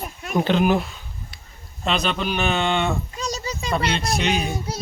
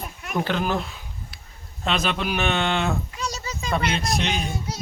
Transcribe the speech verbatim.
मित्रांनो आज आपण आपली एक शेळी आहे